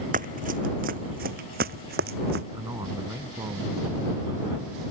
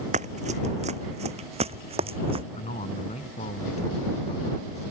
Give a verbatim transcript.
I know, on the main forum, we talked about that.